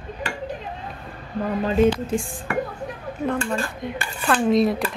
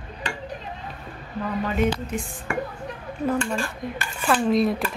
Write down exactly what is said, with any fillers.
Mama dia tu tis, mama panggilnya tu.